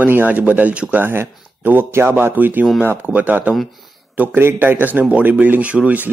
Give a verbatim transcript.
ही आज बदल चुका है। तो वो क्या बात हुई थी वो मैं आपको बताता हूँ। तो क्रेग टाइटस ने बॉडी बिल्डिंग शुरू इसलिए